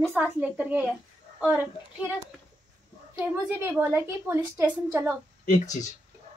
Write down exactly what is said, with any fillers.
साथ लेकर गए और फिर फिर मुझे भी बोला कि पुलिस स्टेशन चलो। एक चीज